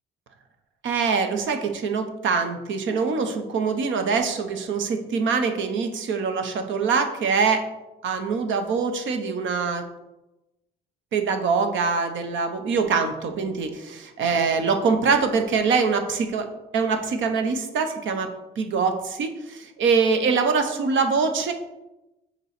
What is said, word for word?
Eh, lo sai che ce n'ho tanti. Ce n'ho uno sul comodino adesso che son settimane che inizio e l'ho lasciato là, che è a nuda voce di una pedagoga della vo io canto, quindi, ehm, l'ho comprato perché lei è una psico è una psicanalista, si chiama Pigozzi, e e lavora sulla voce